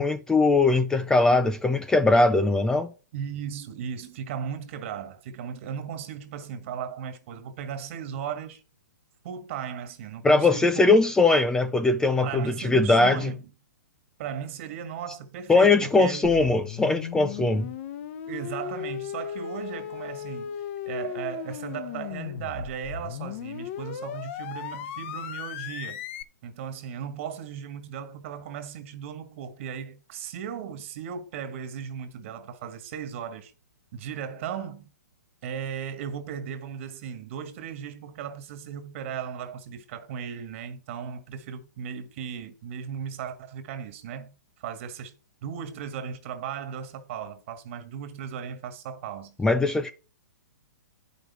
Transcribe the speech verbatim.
muito intercalada, fica muito quebrada, não é não? Isso, isso, fica muito quebrada, fica muito, eu não consigo, tipo assim, falar com minha esposa, eu vou pegar seis horas full time, assim, eu não Para consigo, você seria um sonho, né? Poder ter uma para mim seria um produtividade. sonho, para mim seria, nossa, Sonho perfeito, de porque consumo, sonho de consumo. exatamente. Só que hoje é como é assim, é, é, é se adaptar à realidade. É ela sozinha. Minha esposa sofre de fibromi- fibromialgia. Então, assim, eu não posso exigir muito dela porque ela começa a sentir dor no corpo. E aí, se eu, se eu pego e exijo muito dela para fazer seis horas diretão, é, eu vou perder, vamos dizer assim, dois, três dias porque ela precisa se recuperar, ela não vai conseguir ficar com ele, né? Então, eu prefiro meio que mesmo me sacrificar nisso, né? Fazer essas duas, três horinhas de trabalho, dou essa pausa. Faço mais duas, três horinhas e faço essa pausa. Mas deixa eu te